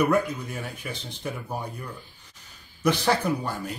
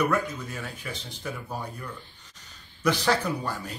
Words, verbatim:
directly with the N H S instead of via Europe. The second whammy